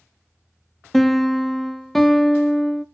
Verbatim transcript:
(no speech)